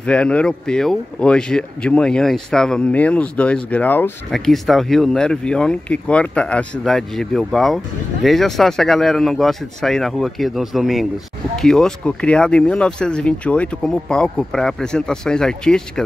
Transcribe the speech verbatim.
Inverno europeu, hoje de manhã estava menos dois graus. Aqui está o rio Nervión, que corta a cidade de Bilbao. Veja só se a galera não gosta de sair na rua aqui nos domingos. O quiosco, criado em mil novecentos e vinte e oito como palco para apresentações artísticas,